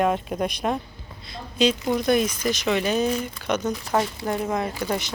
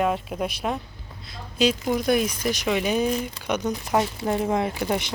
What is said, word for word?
arkadaşlar. Evet, burada ise şöyle kadın taytları var arkadaşlar.